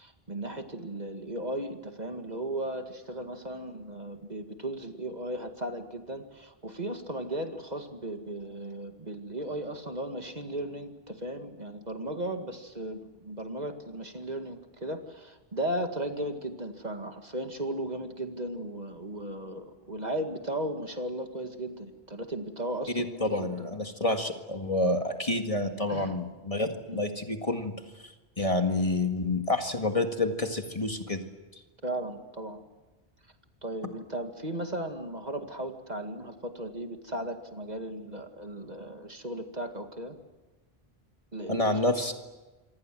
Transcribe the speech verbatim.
من ناحية ال A I، انت فاهم اللي هو تشتغل مثلا بتولز ال A I هتساعدك جدا. وفي يا اسطى مجال خاص ب ب بال A I اصلا اللي هو الماشين ليرنينج، انت فاهم يعني برمجة، بس برمجة الماشين ليرنينج كده. ده تراك جامد جدا فعلا، حرفيا شغله جامد جدا و... و... والعائد بتاعه ما شاء الله كويس جدا، الراتب بتاعه اصلا اكيد كويس طبعا. جدا. انا اشتراك ش... واكيد يعني طبعا مجال الاي تي بيكون يعني من احسن المجالات اللي بتكسب فلوس وكده. فعلا طبعا. طيب انت في مثلا مهارة بتحاول تتعلمها الفترة دي بتساعدك في مجال ال... ال... الشغل بتاعك او كده، ل- انا عن لشغل؟ نفسي